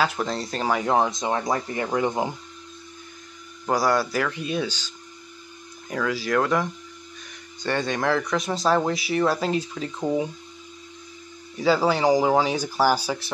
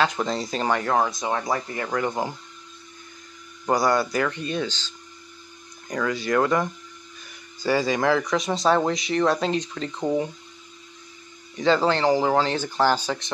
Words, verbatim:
match with anything in my yard, so I'd like to get rid of him. But uh, there he is. Here is Yoda. Says a Merry Christmas, I wish you. I think he's pretty cool. He's definitely an older one. He's a classic, so